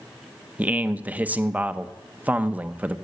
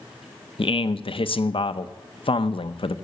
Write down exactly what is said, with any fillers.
He aimed the hissing bottle, fumbling for the